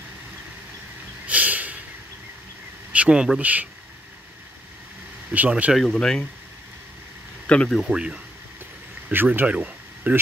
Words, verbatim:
What's going on, brothers? Islam Mateo, the name. Got a video for you. It's written title.